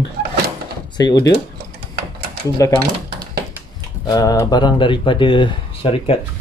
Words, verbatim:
saya order tu belakang uh, barang daripada syarikat